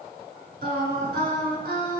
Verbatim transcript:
Oh, oh, oh.